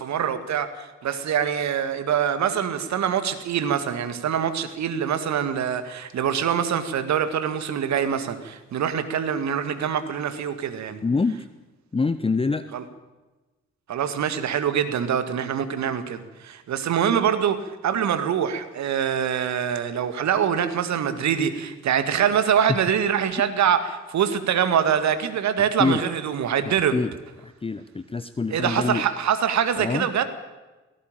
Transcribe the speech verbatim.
مره وبتاع، بس يعني يبقى مثلا استنى ماتش تقيل مثلا، يعني استنى ماتش تقيل مثلا ل- لبرشلونه مثلا في الدوري ابطال الموسم اللي جاي مثلا، نروح نتكلم نروح نتجمع كلنا فيه وكده يعني. ممكن ممكن ليه لا. خل- خلاص ماشي، ده حلو جدا دوت ان احنا ممكن نعمل كده. بس المهم برضو قبل ما نروح، آه لو لقوا هناك مثلا مدريدي، يعني تخيل مثلا واحد مدريدي راح يشجع في وسط التجمع ده، ده اكيد بجد هيطلع من احكي غير لك هدومه، هيتضرب. احكي لك احكي لك في الكلاسيكو اللي ايه ده، فات حصل ده. ح- حصل حاجه زي كده اه بجد؟